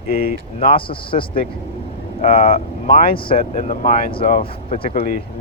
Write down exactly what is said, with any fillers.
a narcissistic uh, mindset in the minds of particularly